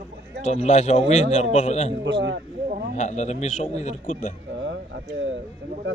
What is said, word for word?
Trong lai so wi ner bos ya. Ha la mi so wi der kut dah.